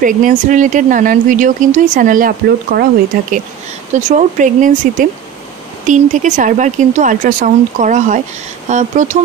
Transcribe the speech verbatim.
Pregnancy related নানান video কিন্তু এই চ্যানেলে আপলোড করা হয়ে থাকে। তো থ্রুআউট প্রেগনেন্সিতে তিন থেকে চারবার কিন্তু আল্ট্রাসাউন্ড করা হয়। প্রথম